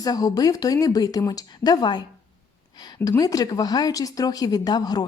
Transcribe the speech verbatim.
Загубив, то й не битимуть. Давай. Дмитрик, вагаючись трохи, віддав гроші.